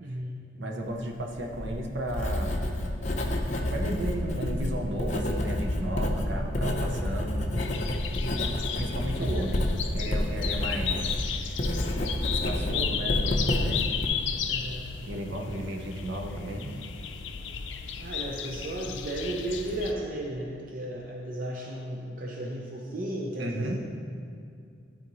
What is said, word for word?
Uhum. Mas eu gosto de passear com eles pra, pra viver em visão nova, assim, com a gente nova, carro passando. Principalmente o outro. Ele é, ele é mais espaçoso, né? Ele gosta de ver gente nova também. Ah, e as pessoas devem ver direto nele, né? Porque eles acham um cachorrinho fofinho, quer dizer.